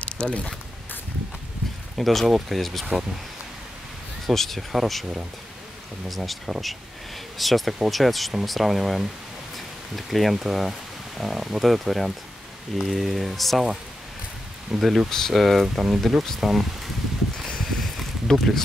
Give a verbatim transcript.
Дали. И даже лодка есть бесплатно. Слушайте, хороший вариант. Однозначно хороший. Сейчас так получается, что мы сравниваем для клиента э, вот этот вариант и сало. Делюкс, э, там не делюкс, там дуплекс.